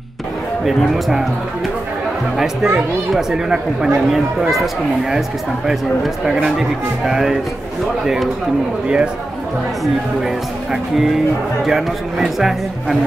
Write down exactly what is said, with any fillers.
Venimos a, a este refugio a hacerle un acompañamiento a estas comunidades que están padeciendo estas grandes dificultades de últimos días, y pues aquí ya nos un mensaje a